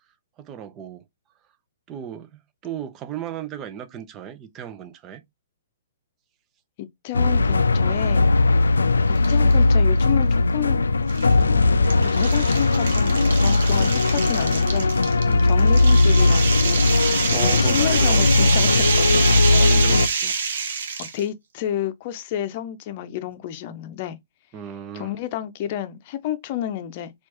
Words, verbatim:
하더라고. 또, 또 가볼 만한 데가 있나? 근처에? 이태원 근처에? 이태원 근처에 이태원 근처에 요즘은 조금 해방촌까지 그만큼은 핫하진 않은데 경리궁길이라고 어, 십 년 전에 진짜 핫했거든. 안 들어봤어. 막 데이트 코스의 성지 막 이런 곳이었는데 음, 경리단길은 해방촌은 이제